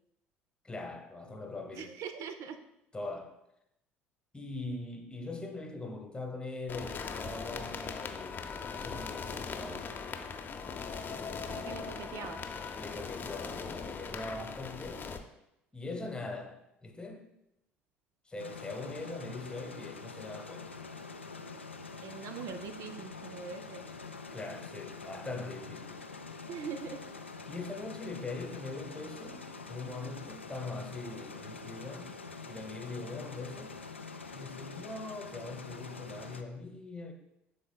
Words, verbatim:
Claro, bastante propio, toda. Y, y yo siempre, viste, como que estaba con él, y la verdad que Le coqueteabas. le coqueteaba, le coqueteaba bastante. Y ella nada, ¿viste? Se- Según ella me dice hoy que no se daba cuenta. Es una mujer difícil, como debe ser. Claro, sí, bastante difícil. Y esa noche le pedí que me dé un beso, en un momento, estábamos así en el sillón, y la miré y le digo, "¿Me das un beso?". Y dice, no, que a vos te gusta la vida mía.